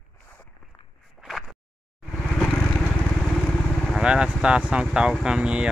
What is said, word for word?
Olha a situação que tá o caminho aí, ó.